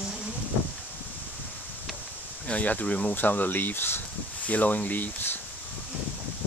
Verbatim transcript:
You know, you have to remove some of the leaves, yellowing leaves.